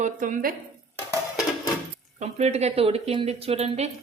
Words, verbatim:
అవుతుంది. కంప్లీట్గా అయితే ఉడికింది చూడండి.